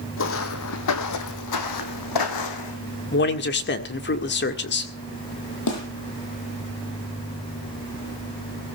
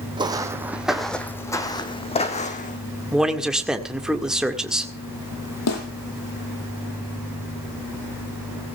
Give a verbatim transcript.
Mornings are spent in fruitless searches.